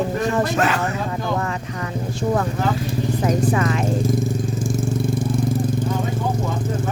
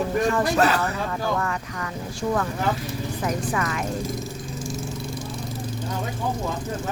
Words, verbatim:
ข้าวเช้านะคะแต่ว่าทานในช่วงสายๆ